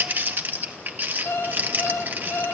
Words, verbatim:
(no speech)